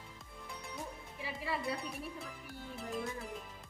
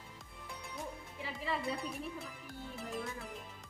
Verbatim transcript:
Bu, kira-kira grafik ini seperti bagaimana, Bu?